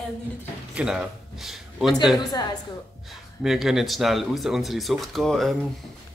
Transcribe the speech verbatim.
Genau. Und, jetzt gehen wir raus, eins gehen. Wir gehen jetzt schnell raus, unsere Sucht gehen, ähm,